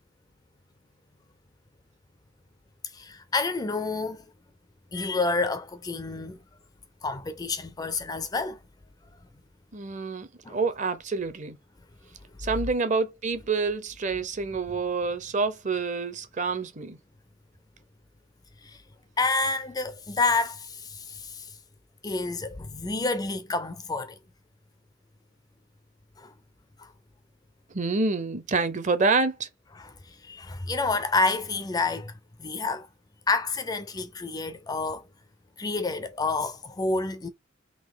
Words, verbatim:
I don't know you were a cooking competition person as well. Mm, oh, absolutely. Something about people stressing over soffles calms me. And that is weirdly comforting. Hmm, thank you for that. You know what? I feel like we have accidentally created a created a whole